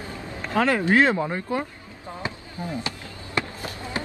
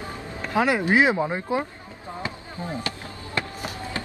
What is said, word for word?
안에 위에 많을걸? 어.